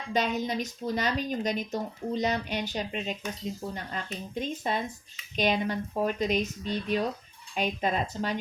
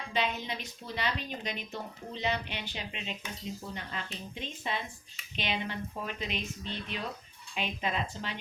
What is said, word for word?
dahil na-miss po namin yung ganitong ulam and syempre request din po ng aking three sons. Kaya naman for today's video ay tara, samahan